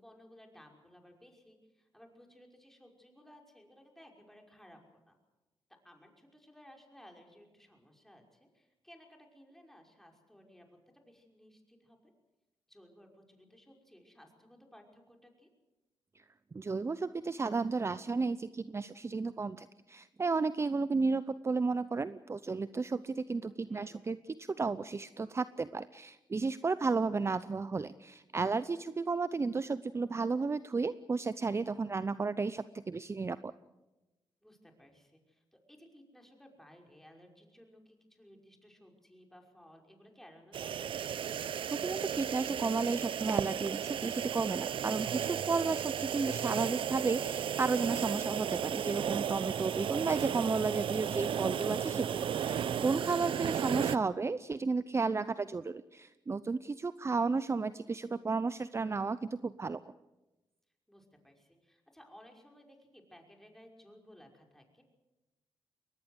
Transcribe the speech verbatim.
পণ্যগুলোর দামগুলো আবার বেশি। আবার প্রচলিত যে সবজিগুলো আছে এগুলো কিন্তু একেবারে খারাপও না। তা আমার ছোট ছেলের আসলে অ্যালার্জির একটু সমস্যা আছে। কেনাকাটা কিনলে না স্বাস্থ্য ও নিরাপত্তাটা বেশি নিশ্চিত হবে। জৈব আর প্রচলিত সবজির স্বাস্থ্যগত পার্থক্যটা কি? জৈব সবজিতে সাধারণত রাসায়নিক যে কীটনাশক সেটা কিন্তু কম থাকে, তাই অনেকে এগুলোকে নিরাপদ বলে মনে করেন। প্রচলিত সবজিতে কিন্তু কীটনাশকের কিছুটা অবশিষ্ট থাকতে পারে, বিশেষ করে ভালোভাবে না ধোয়া হলে। অ্যালার্জি ঝুঁকি কমাতে কিন্তু সবজিগুলো ভালোভাবে ধুয়ে খোসা ছাড়িয়ে তখন রান্না করাটাই সব থেকে বেশি নিরাপদ। বুঝতে পারছি। তো এই যে কীটনাশকের বাইরে অ্যালার্জির জন্য কি কিছু নির্দিষ্ট সবজি বা ফল এগুলো কি এড়ানো যায়? শুধুমাত্র কীটনাশক কমালেই সবসময় অ্যালার্জির ঝুঁকি সেটি কমে না, কারণ কিছু ফল বা সবজি কিন্তু স্বাভাবিকভাবেই কারোর জন্য সমস্যা হতে পারে, যেরকম টমেটো, বেগুন বা এই যে কমলা জাতীয় যে ফলগুলো আছে সেগুলো। কোন খাবার খেলে সমস্যা হবে সেটা কিন্তু খেয়াল রাখাটা জরুরি। নতুন কিছু খাওয়ানোর সময় চিকিৎসকের পরামর্শটা নেওয়া কিন্তু খুব ভালো। বুঝতে পারছি। আচ্ছা, অনেক সময় দেখি কি প্যাকেটের গায়ে জৈব লেখা থাকে।